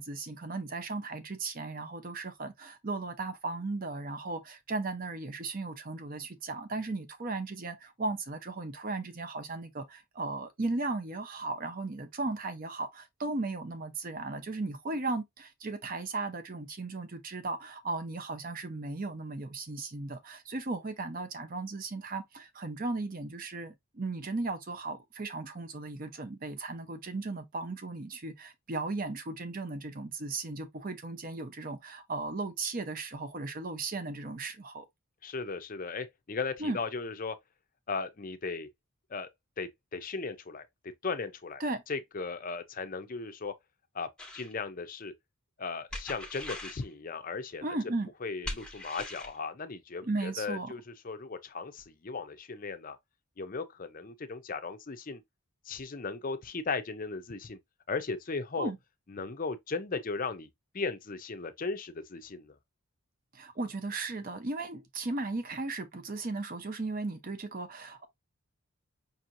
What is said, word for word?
自信。可能你在上台之前，然后都是很落落大方的，然后站在那儿也是胸有成竹的去讲，但是你突然之间忘词了之后，你突然之间好像那个，呃，音量也好，然后你的状态也好，都没有那么自然了。就是你会让这个台下的这种听众就知道，哦，你好像是没有那么有信心的。所以说我会感到假装自信，它很重要的一点就是，你真的要做好非常充足的一个准备，才能够真正的帮助你去表演出真正的这种自信，就不会中间有这种，呃，露怯的时候，或者是露馅的这种时候。是的，是的。哎，你刚才提嗯，到就是说，呃，你得呃得得训练出来，得锻炼出来，对，这个呃才能就是说啊、尽量的是呃像真的自信一样，而且呢这不嗯嗯，会露出马脚哈。那你觉不觉得就没错。是说，如果长此以往的训练呢，有没有可能这种假装自信其实能够替代真正的自信，而且最后嗯。能够真的就让你变自信了，真实的自信呢？我觉得是的，因为起码一开始不自信的时候，就是因为你对这个